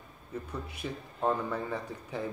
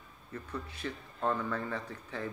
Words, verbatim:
you put shit on a magnetic tape